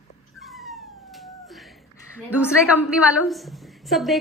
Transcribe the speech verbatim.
दूसरे कंपनी वालों सब देख